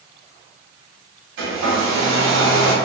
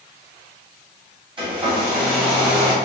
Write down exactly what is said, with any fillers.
(no speech)